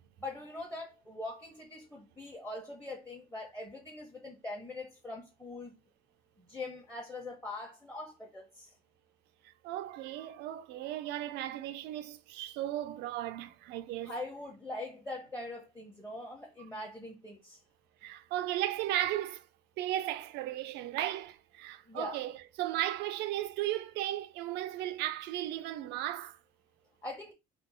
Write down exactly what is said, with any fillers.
But do you know that walking cities could be also be a thing where everything is within ten minutes from school, gym, as well as the parks and hospitals? Okay, okay. Your imagination is so broad, I guess. I would like that kind of things, you know, imagining things. Okay, let's imagine space exploration, right? Yeah, Okay, so my question is, do you think humans will actually live on Mars? I think.